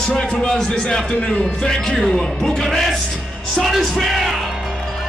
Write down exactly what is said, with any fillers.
Track from us this afternoon. Thank you, Bucharest Sonisphere!